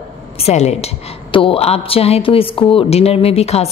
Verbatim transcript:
Salad. तो आप चाहें तो इसको डिनर में भी खा